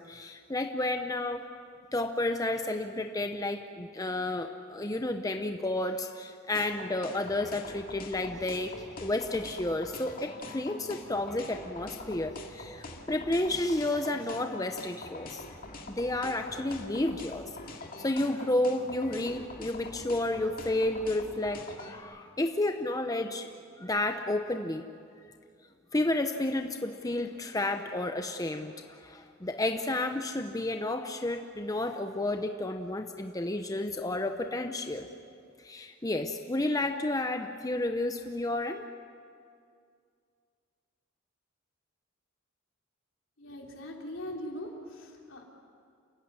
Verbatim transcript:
Like when uh, toppers are celebrated like uh, you know demigods, and uh, others are treated like they wasted years, so it creates a toxic atmosphere. Preparation years are not wasted years, they are actually lived years. So you grow, you read, you mature, you fail, you reflect. If you acknowledge that openly, fewer aspirants would feel trapped or ashamed. The exam should be an option, not a verdict on one's intelligence or a potential. Yes, would you like to add few reviews from your end? Yeah, exactly. And you know, uh,